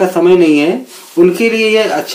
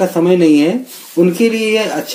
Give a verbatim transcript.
समय नहीं है उनके लिए ये अच्छा